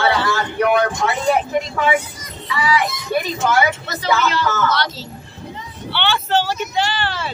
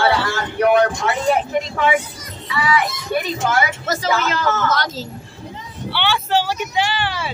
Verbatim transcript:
Uh, your party at Kitty Park at kitty park dot com. So we are vlogging. Awesome! Look at that.